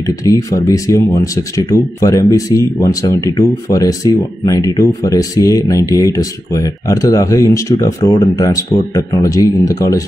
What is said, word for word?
eighty-three, for B C M one sixty-two, for M B C one seventy-two, for S C ninety-two, for S C A ninety-eight is required. அடுத்ததாக Institute of Road and Transport Technology இந்த college